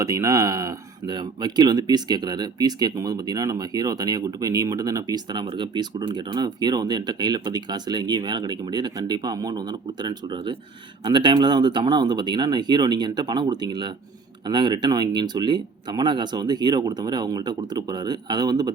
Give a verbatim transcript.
பார்த்தீங்கன்னா, இந்த வக்கீல் வந்து பீஸ் கேட்குறாரு. பீஸ் கேட்கும்போது பார்த்தீங்கன்னா, நம்ம ஹீரோ தனியா கூட்டு போய், "நீ மட்டும் தான் என்ன பீஸ் தராம இருக்க, பீஸ் குடுன்னு" கேட்டோன்னா, ஹீரோ வந்து "என்ட்ட கையில இப்போதைக்கு காசு இல்ல, எங்கேயும் வேலை கிடைக்க மாட்டேங்குது. நான் கண்டிப்பா அமௌண்ட் வந்து நான் குடுத்துறேன்னு" சொல்றாரு. அந்த டைமில் தான் வந்து தமன்னா வந்து பார்த்தீங்கன்னா, "ஹீரோ நீங்க என்ட்ட பணம் குடுத்தீங்கல்ல, அதாங்க ரிட்டர்ன் வாங்கிக்கங்கன்னு" சொல்லி தமன்னா காசை வந்து ஹீரோ குடுத்த மாரி அவங்கள்ட்ட குடுத்துட்டு போறாரு. அதை வந்து